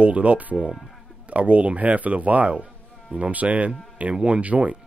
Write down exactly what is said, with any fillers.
rolled it up for him. I rolled him half of the vial, you know what I'm saying, in one joint.